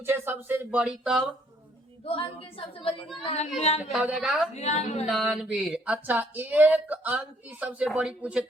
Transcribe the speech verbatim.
सबसे बड़ी तब दो अंक की सबसे बड़ी निन्यानवे हो जाएगा निन्यानवे। अच्छा एक अंक की सबसे बड़ी पूछे